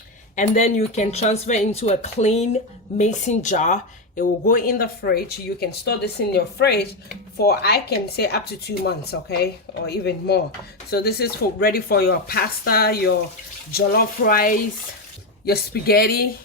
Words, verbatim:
and then you can transfer into a clean mason jar. It will go in the fridge. You can store this in your fridge for, I can say, up to two months, okay, or even more. So this is for ready for your pasta, your jollof rice, your spaghetti.